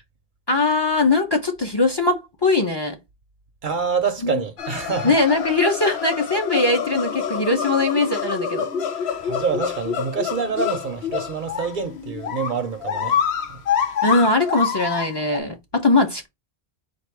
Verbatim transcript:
あー、なんかちょっと広島っぽいね。ああ、確かに。ね、なんか広島、なんかせんべい焼いてるの結構広島のイメージあるんだけど。じゃあ確かに昔ながらのその広島の再現っていう面もあるのかもね。うん、あるかもしれないね。あと、まあ、ち